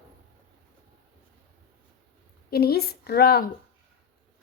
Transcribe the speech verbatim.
N is wrong.